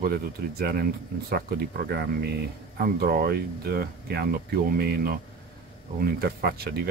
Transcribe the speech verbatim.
Potete utilizzare un sacco di programmi Android che hanno più o meno un'interfaccia diversa.